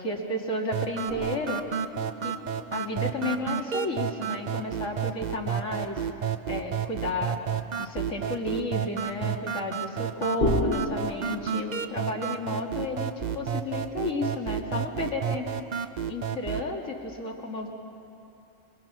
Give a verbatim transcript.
que as pessoas aprenderam que a vida também não é só isso, né? Começar a aproveitar mais, é, cuidar do seu tempo livre, né? Cuidar do seu corpo, da sua mente. O trabalho remoto, ele te possibilita isso, né? Só não perder tempo em trânsito, se locomover